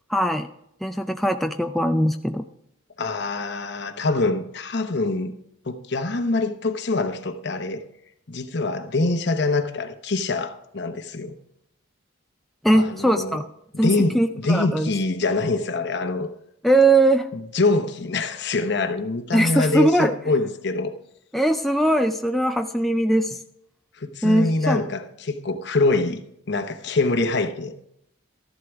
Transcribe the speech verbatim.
はい。電車で帰った記憶はあるんですけど。ああ、多分、多分、僕、いや、あんまり徳島の人ってあれ、実は電車じゃなくてあれ、汽車なんですよ。あえ、そうですの、か。全然気に電、食わなかったです。電気じゃないんですよ、あれ。あの、えー、蒸気なんですよね、あれ。見たえ、目は電そうすごい。車っぽいですけど、えー、すごい。それは初耳です。普通えー、じゃあ、になんか結構黒い、なんか煙吐いて、